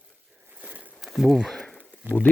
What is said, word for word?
був будинок.